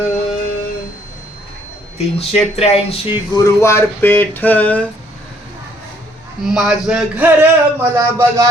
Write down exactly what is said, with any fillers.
तीनशे त्र्याऐंशी गुरुवार पेठ माझं घर मला बघा